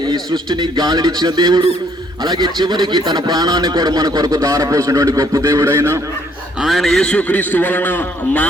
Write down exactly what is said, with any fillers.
ఈ సృష్టిని గాలిడిచ్చిన దేవుడు, అలాగే చివరికి తన ప్రాణాన్ని కూడా మన కొరకు దారపోసినటువంటి గొప్ప దేవుడైన ఆయన యేసుక్రీస్తు వలన మా